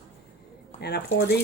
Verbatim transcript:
And I pour these